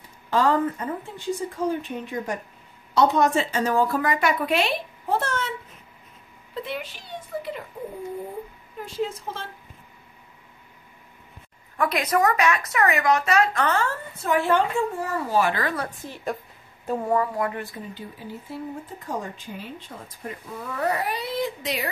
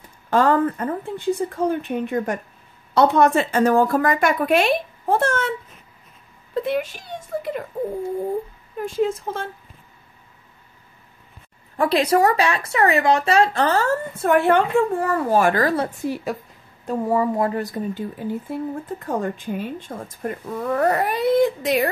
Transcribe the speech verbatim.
Um, I don't think she's a color changer, but I'll pause it and then we'll come right back, okay? Hold on. But there she is. Look at her. Oh, there she is. Hold on. Okay, so we're back. Sorry about that. Um, so I have the warm water. Let's see if the warm water is going to do anything with the color change. So let's put it right there.